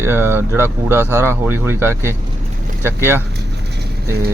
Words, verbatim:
ਜਿਹੜਾ ਕੂੜਾ ਸਾਰਾ ਹੌਲੀ ਹੌਲੀ ਕਰਕੇ ਚੱਕਿਆ ਤੇ